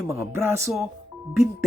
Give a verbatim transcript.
mga braso, binte.